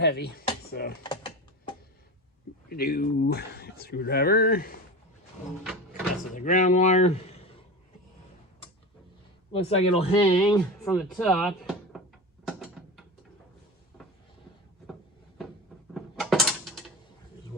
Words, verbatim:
heavy. So do screwdriver, this is the ground wire. Looks like it'll hang from the top.